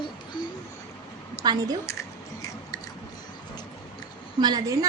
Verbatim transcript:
पानी देऊ, मला दे ना.